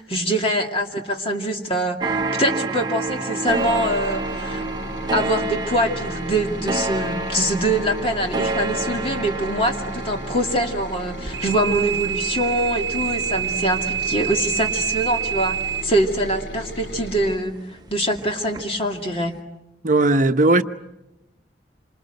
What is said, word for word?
je dirais à cette personne juste, euh, peut-être tu peux penser que c'est seulement euh, avoir des poids et puis de, de, de, se, de se donner de la peine à les, à les soulever, mais pour moi c'est tout un procès, genre euh, je vois mon évolution et tout, et ça, c'est un truc qui est aussi satisfaisant, tu vois. C'est, c'est la perspective de, de chaque personne qui change, je dirais. Ouais, ben ouais,